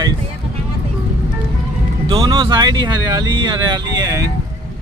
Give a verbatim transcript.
दोनों साइड ही हरियाली हरियाली है।